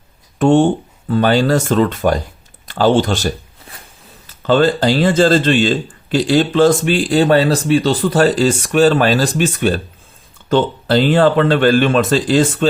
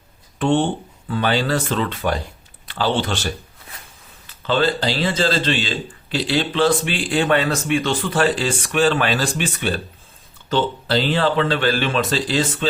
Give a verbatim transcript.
Two minus route five આવું થશે. હવે અહીંયા જ્યારે જોઈએ કે એ પ્લસ બી એ માઇનસ બી તો શું થાય? એ સ્ક્વેર માઇનસ બી સ્ક્વેર. તો અહીંયા આપણને વેલ્યુ મળશે એ સ્ક્વેર